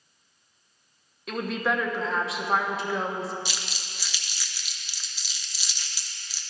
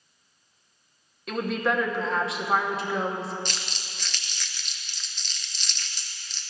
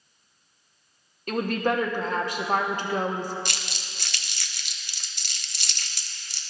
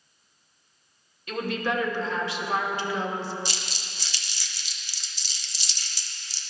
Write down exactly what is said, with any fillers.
It would be better, perhaps, if I were to go and